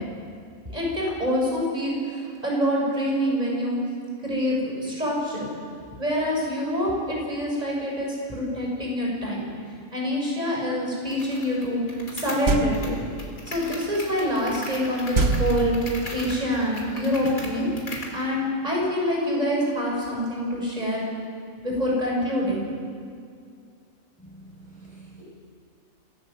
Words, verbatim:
It can also feel a lot draining when you crave structure, whereas Europe, it feels like it is protecting your time, and Asia is teaching you to surrender to it. So this is my last take on this whole Asia and Europe thing, and I feel like you guys have something to share before concluding.